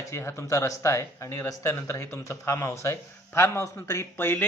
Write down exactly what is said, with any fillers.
हा तुमचा रस्ता आहे आणि रस्त्यानंतर हे तुमचं फार्म हाऊस आहे. फार्म हाऊस नंतर ही पहिले